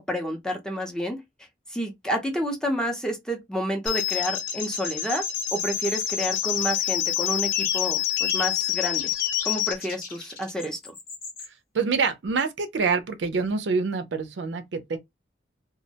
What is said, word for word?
preguntarte más bien, si a ti te gusta más este momento de crear en soledad o prefieres crear con más gente, con un equipo, pues, más grande. ¿Cómo prefieres tú s hacer esto? Pues mira, más que crear, porque yo no soy una persona que te